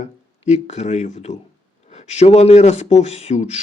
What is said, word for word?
і кривду, що вони розповсюджують